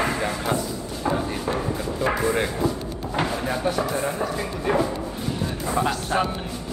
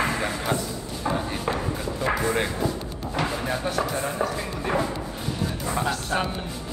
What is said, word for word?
yang khas, yaitu getuk goreng. Ternyata sejarahnya saking pundi, Pak? Pak Sam.